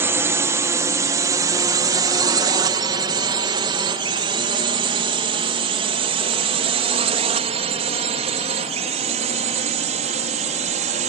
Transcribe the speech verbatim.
(no speech)